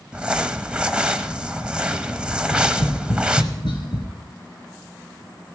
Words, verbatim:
(no speech)